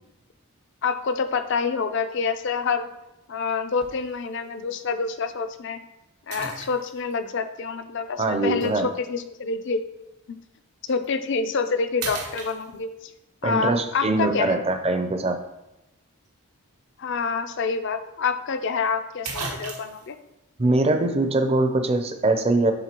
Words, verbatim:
आपको तो पता ही होगा कि ऐसे हर अ, दो तीन महीने में दूसरा-दूसरा सोचने अ, सोचने लग जाती हूँ मतलब हाँ, ऐसे ये तो पहले है। छोटी थी सोच रही थी छोटी थी सोच रही थी डॉक्टर बनूँगी। अ, इंटरेस्ट चेंज आपका होता क्या है? रहता है टाइम के साथ। हाँ, सही बात। आपका क्या है? आप क्या सोच रहे हो बनोगे? मेरा भी फ्यूचर गोल कुछ ऐस- ऐसा ही है।